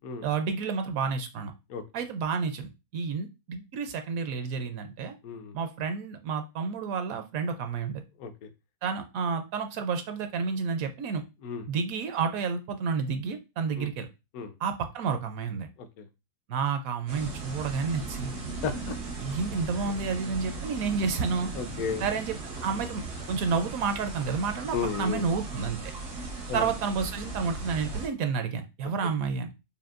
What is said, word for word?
హ్మ్. ఆహ్, డిగ్రీలో మాత్రం బా నేర్చుకున్నాను. ఓకే. అయితే బా నేర్చాను. ఈ ఇన్ డిగ్రీ సెకండ్ ఇయర్‌లో ఏటి జరిగిందంటే, హ్మ్. మా ఫ్రెండ్ మా తమ్ముడు వాళ్ళ ఫ్రెండ్ ఒక అమ్మాయి ఉండేది. ఓకే. తను ఆహ్, తను ఒకసారి బస్ స్టాప్ దగ్గర కనిపించిందని చెప్పి నేను హ్మ్. దిగి ఆటో ఎళ్ళిపోతున్నాను దిగి తన హ్మ్. దగ్గరికెళ్ళా. హ్మ్. ఆ పక్కన మరొక అమ్మాయి ఉంది. ఓకే. నాకు ఆ అమ్మాయిని చూడగానే నచ్చేసింది. ఏంటి ఇంత బావుంది అది ఇది అని చెప్పి నేనేం చేశాను, ఓకే. సరే అని చెప్పి ఆ అమ్మాయితో కొంచెం నవ్వుతూ మాట్లాడతాను కదా! మాట్లాడితే ఆ హ్మ్. పక్కన ఆ హ్మ్. అమ్మాయి నవ్వుతుంది అంతే. ఆ! తర్వాత తన బస్సొచ్చింది. తన మటుకు నన్ను వెళ్ళిపోయింది. నేను తినని అడిగాను. ఎవరు ఆ ఓకే. అమ్మాయి అని?